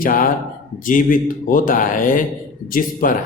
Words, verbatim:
चार जीवित होता है जिस पर